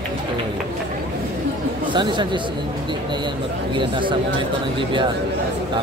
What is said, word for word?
Sunny Sanchez, hindi na yan, nasa momento ng G B R.